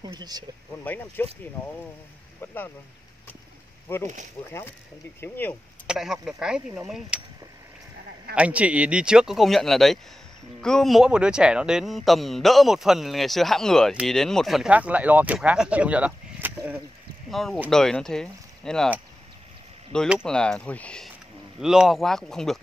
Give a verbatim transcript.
Còn mấy năm trước thì nó vẫn là vừa đủ vừa khéo, không bị thiếu nhiều. Đại học được cái thì nó mới. Anh chị đi trước có công nhận là đấy, cứ mỗi một đứa trẻ nó đến tầm đỡ một phần ngày xưa hãm ngửa thì đến một phần khác lại lo kiểu khác, chị không nhận đâu. Nó cuộc đời nó thế, nên là đôi lúc là thôi lo quá cũng không được.